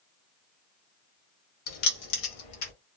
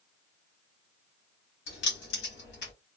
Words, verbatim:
(no speech)